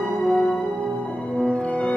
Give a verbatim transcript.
(no speech)